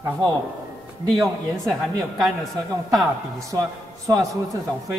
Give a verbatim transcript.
然后利用颜色还没有干的时候，用大笔刷刷出这种非